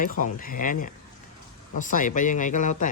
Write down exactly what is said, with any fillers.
ของแท้เนี่ยเราใส่ไปยังไงก็แล้วแต่